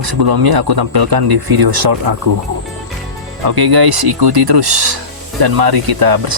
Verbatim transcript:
sebelumnya aku tampilkan di video short aku. Oke guys, ikuti terus dan mari kita bersama